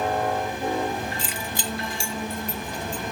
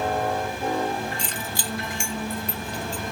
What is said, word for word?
(no speech)